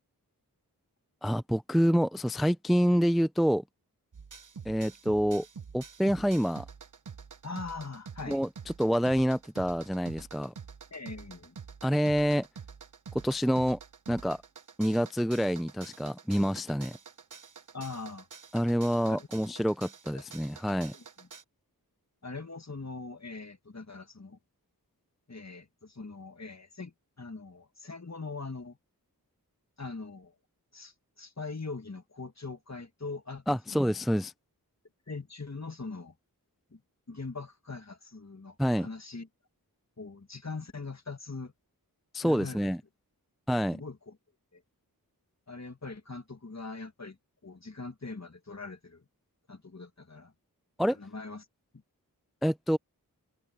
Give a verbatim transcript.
あ、僕も、そう、最近で言うと、えっと、オッペンハイマああ、ーはい。もちょっと話題になってたじゃないですか。ええ、あれ、今年のなんかにがつぐらいに確か見ましたね。ああれあ、あはれ、面白かったですね。はい。あれもその、えっと、だからその、えっと、その、えー戦、あの、戦後のあの、あの、ス、スパイ容疑の公聴会と、あとあ、そうです、その、そうです。戦中のその、原爆開発のはい。話、こう、時間線がふたつそうですね。流れてて、はい。すごいこう、あれやっぱり監督が、やっぱりこう、時間テーマで撮られてる監督だったから、あれ名前は、えっと、